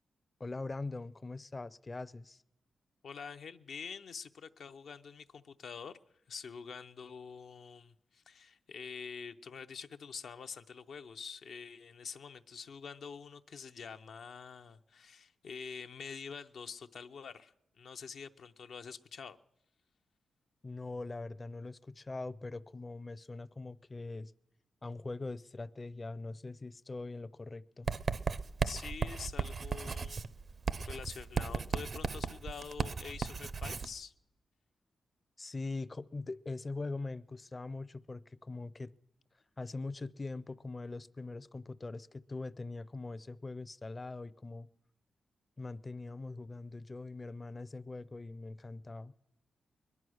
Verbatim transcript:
Hola Brandon, ¿cómo estás? ¿Qué haces? Hola Ángel, bien, estoy por acá jugando en mi computador. Estoy jugando. Eh, tú me has dicho que te gustaban bastante los juegos. Eh, en este momento estoy jugando uno que se llama eh, Medieval dos Total War. No sé si de pronto lo has escuchado. No, la verdad no lo he escuchado, pero como me suena como que es a un juego de estrategia, no sé si estoy en lo correcto. Sí, es algo relacionado. ¿Tú de pronto has jugado Ace of Empires? Sí, co- de- ese juego me gustaba mucho porque como que hace mucho tiempo, como de los primeros computadores que tuve, tenía como ese juego instalado y como manteníamos jugando yo y mi hermana ese juego y me encantaba.